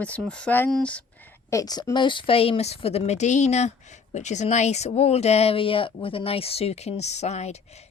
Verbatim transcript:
with some friends. It's most famous for the Medina, which is a nice walled area with a nice souk inside.